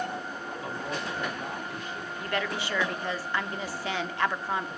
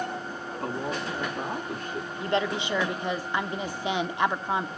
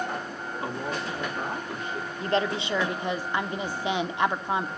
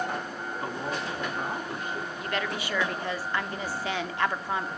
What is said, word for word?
You better be sure, because I'm going to send Abercrombie